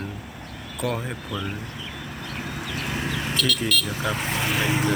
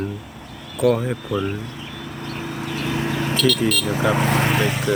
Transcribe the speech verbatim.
ก็ให้ผลที่ดีนะครับไปเกิด